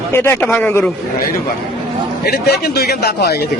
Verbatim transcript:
এটা একটা ভাঙা গরু, এটা দেখেন দুই কান দাঁত হয়ে গেছে।